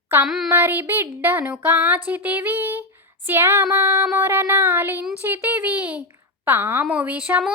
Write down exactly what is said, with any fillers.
కమ్మరి బిడ్డను కాచితివి, శ్యామా మొరనాలించితివి, పాము విషము